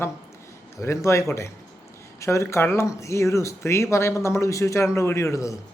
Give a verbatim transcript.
അവരെന്തോ ആയിക്കോട്ടെ, പക്ഷെ അവർ കള്ളം ഈ ഒരു സ്ത്രീ പറയുമ്പോൾ നമ്മൾ വിശ്വസിച്ചാണല്ലോ വീഡിയോ എടുത്തത്.